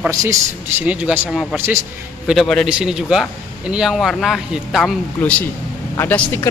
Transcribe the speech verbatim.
Persis di sini juga sama persis, beda pada di sini juga. Ini yang warna hitam glossy. Ada stiker